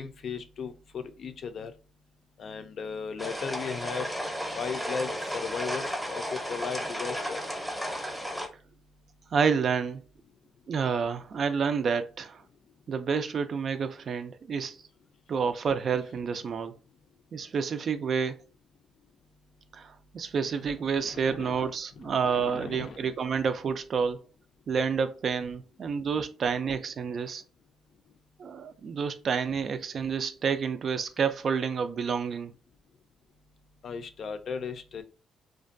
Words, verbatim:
face to for each other. And uh, later we have five like survivors of a polite disaster. I learned uh, I learned that the best way to make a friend is to offer help in the small, specific way. Specific ways, share notes, uh, re- recommend a food stall, lend a pen, and those tiny exchanges, those tiny exchanges take into a scaffolding of belonging. I started a